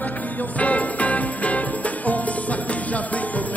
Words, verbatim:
Aqui eu sou onça que já vem comer.